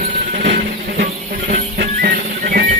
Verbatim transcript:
(no speech)